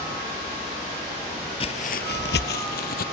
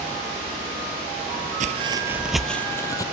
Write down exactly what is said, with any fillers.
(no speech)